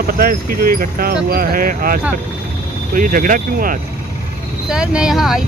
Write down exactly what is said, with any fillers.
पता है इसकी जो ये घटना हुआ है आज हाँ। तक, तो ये झगड़ा क्यों हुआ आज? सर मैं यहाँ आई